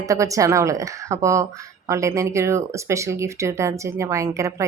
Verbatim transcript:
ഇത്ത കൊച്ചാണ് അവൾ. അപ്പോൾ അവളുടെ നിന്ന് എനിക്കൊരു സ്പെഷ്യൽ ഗിഫ്റ്റ് കിട്ടുകയെന്ന് വെച്ച് കഴിഞ്ഞാൽ ഭയങ്കര